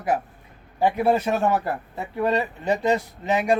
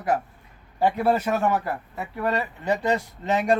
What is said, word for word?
একেবারে সেরা ধামাকা, একেবারে লেটেস্ট লেহেঙ্গার